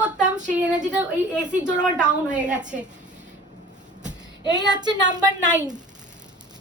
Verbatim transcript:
করতাম সেই এনার্জিটা এই এসির জন্য আমার ডাউন হয়ে গেছে। এই হচ্ছে নাম্বার নাইন।